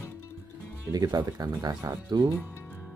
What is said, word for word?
Ini kita tekan angka satu,